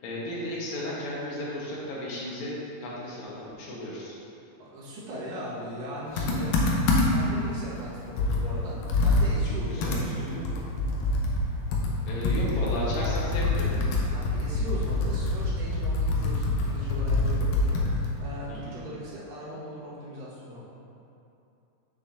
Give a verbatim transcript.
E, bir de ekstradan kendimiz de bulursak tabii işimize katkı sağlamış oluyoruz. Süper ya abi. Yani şimdi sende ne serbest olur bu arada? Ben de S E O uzmanı istiyorum. E, yok vallahi açarsak sevinirim. Abi S E O uzmanı Search Engine Optimization İngilizce olarak çok okuyorum. Hı Ee, Türkçe hı. olarak ise arama modu optimizasyonu.